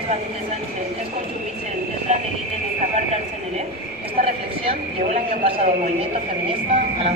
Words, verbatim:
es consumitzen, ez lan egiten eta parte hartzen ere, esta reflexión llevó el año pasado al movimiento feminista a la